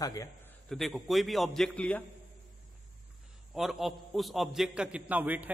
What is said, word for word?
आ गया। तो देखो कोई भी ऑब्जेक्ट लिया और उस ऑब्जेक्ट का कितना वेट है